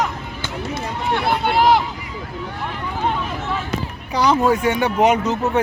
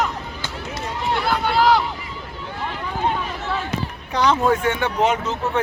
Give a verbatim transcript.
काम হয়েছে, বল ঢুকবে।